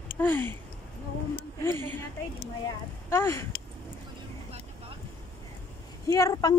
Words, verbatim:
Ay. Ah. Here pang